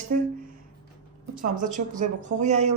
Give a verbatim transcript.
İşte mutfağımıza çok güzel bir koku yayıldı.